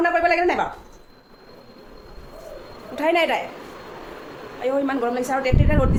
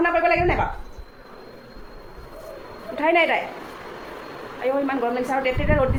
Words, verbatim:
না কৰিব লাগে নাই বাৰু উঠাই নাই তাই আই ইমান গৰম লাগিছে আৰু তেতিয়া ৰ'দ